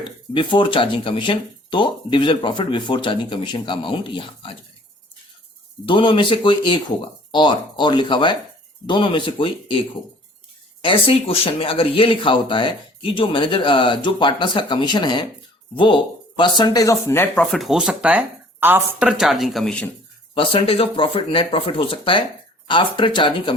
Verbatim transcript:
Before charging commission, तो divisible profit before charging commission का amount यहां आ जाएगा। दोनों में से कोई एक होगा, और और लिखा हुआ है, दोनों में से कोई एक हो। ऐसे ही क्वेश्चन में अगर ये लिखा होता है कि जो मैनेजर जो पार्टनर्स का कमीशन है वो परसेंटेज ऑफ नेट प्रॉफिट हो सकता है after charging commission, percentage of profit net profit हो सकता है आफ्टर चार्जिंग कमीशन।